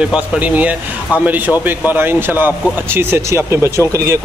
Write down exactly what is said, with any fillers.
मेरे पास पड़ी हुई है। आप मेरी शॉप एक बार आए, इंशाल्लाह आपको अच्छी से अच्छी अपने बच्चों के लिए